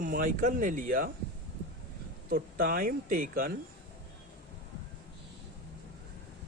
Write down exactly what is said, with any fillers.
Michael ने लिया तो टाइम टेकन